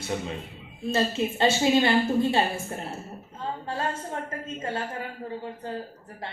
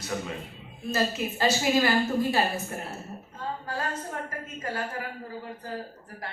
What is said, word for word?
नक्कीच. अश्विनी मॅम, तुम्ही काय मिस करणार आहात? मला असं वाटतं की कलाकारांबरोबरचं